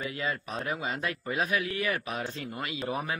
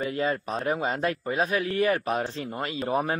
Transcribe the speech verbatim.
ella, el padre, weón, anda y pues la salida, el padre si no, y yo me